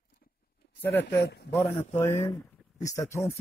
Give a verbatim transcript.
Szeretett barátaim, tisztelt honfitársaim!